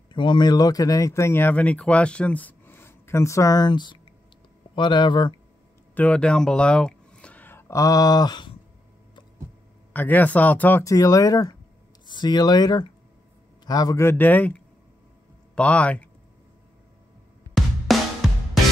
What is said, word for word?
You want me to look at anything? You have any questions, concerns, whatever, do it down below. Uh, I guess I'll talk to you later. See you later. Have a good day. Bye.